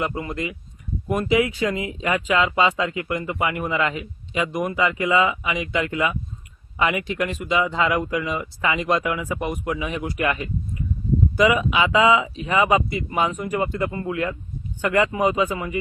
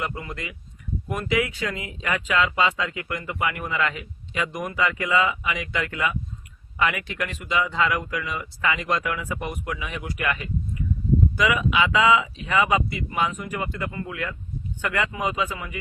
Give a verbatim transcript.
सोलापूरमध्ये कोणत्याही क्षणी ह्या चार पाच तारखेपर्यंत पाणी होणार आहे। या दोन तारखेला आणि एक तारखेला अनेक ठिकाणी सुद्धा धारा उतरणं, स्थानिक वातावरणाचा पाऊस पडणं ह्या गोष्टी आहेत। तर आता ह्या बाबतीत मान्सूनच्या बाबतीत आपण बोलूयात। सगळ्यात महत्त्वाचं म्हणजे